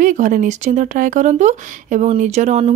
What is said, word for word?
घरे निश्चिंत ट्राए करंतु एवं निजर अनुभव